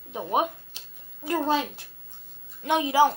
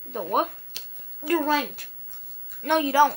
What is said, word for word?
The what? You rent. No, you don't.